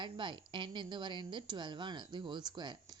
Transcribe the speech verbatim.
by n എന്ന് പറയുന്നത് twelve ആണ്, the whole square.